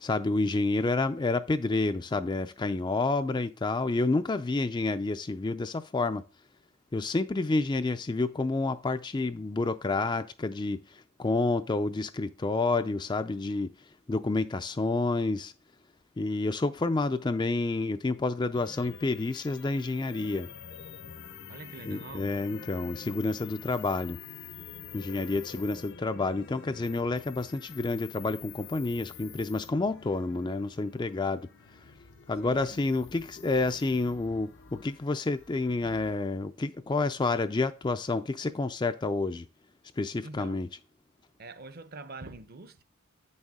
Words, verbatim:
sabe? O engenheiro era, era pedreiro, sabe? Era ficar em obra e tal. E eu nunca vi a engenharia civil dessa forma. Eu sempre vi a engenharia civil como uma parte burocrática de conta ou de escritório, sabe? De documentações. E eu sou formado também, eu tenho pós-graduação em perícias da engenharia. Olha que legal. É, então, em segurança do trabalho. Engenharia de segurança do trabalho. Então, quer dizer, meu leque é bastante grande. Eu trabalho com companhias, com empresas, mas como autônomo, né? Eu não sou empregado. Agora, assim, o que, que- é assim, o, o que que você tem, é, o que, qual é a sua área de atuação? O que que você conserta hoje, Então, especificamente? é, hoje eu trabalho em indústria.